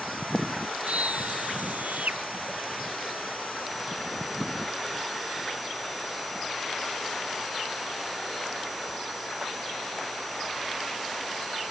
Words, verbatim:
(no speech)